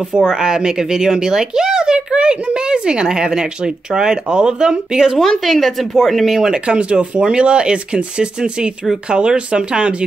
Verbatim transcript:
before I make a video and be like, yeah, they're great and amazing, and I haven't actually tried all of them. Because one thing that's important to me when it comes to a formula is consistency through colors. Sometimes you